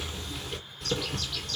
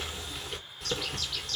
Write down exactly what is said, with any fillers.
(no speech)